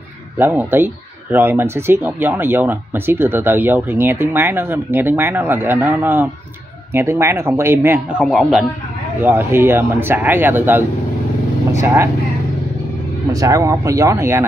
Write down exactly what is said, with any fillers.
lớn một tí. Rồi mình sẽ siết ốc gió này vô nè, mình siết từ từ từ vô thì nghe tiếng máy nó nghe tiếng máy nó là nó nó nghe tiếng máy nó không có im ha, nó không có ổn định. Rồi thì mình xả ra từ từ, mình xả mình xả con ốc gió này ra nè.